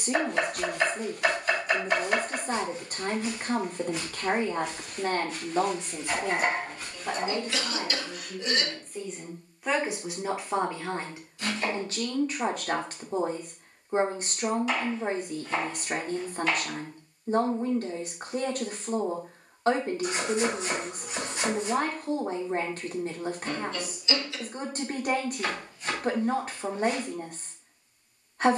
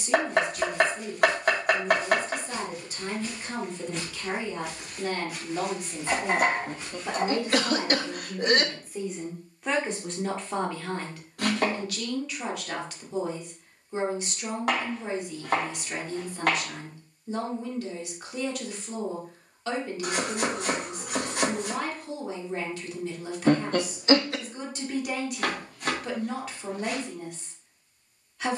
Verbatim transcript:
Soon was June asleep, when the boys decided the time had come for them to carry out a plan long since planned, but made aside for a convenient season. Fergus was not far behind, and Jean trudged after the boys, growing strong and rosy in the Australian sunshine. Long windows, clear to the floor, opened into the living rooms, and the wide hallway ran through the middle of the house. It was good to be dainty, but not from laziness.